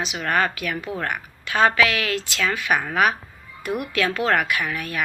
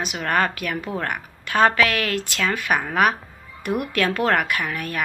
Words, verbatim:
ဆိုတာပြန်ပို့တာ他被遣返了သူပြန်ပို့တာခံလိုက်ရ